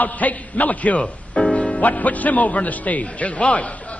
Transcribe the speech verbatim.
I'll take Melicure. What puts him over on the stage? His voice.